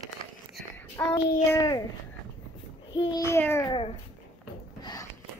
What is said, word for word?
Here. Here.